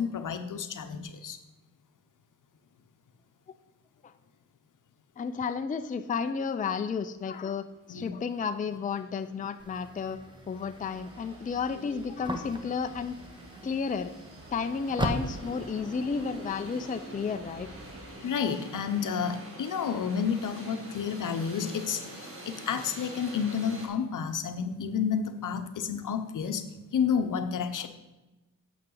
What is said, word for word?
provide those challenges. And challenges refine your values, like uh, stripping away what does not matter over time, and priorities become simpler and clearer. Timing aligns more easily when values are clear, right? Right, and uh, you know, when we talk about clear values, it's it acts like an internal compass. I mean, even when the path isn't obvious, you know what direction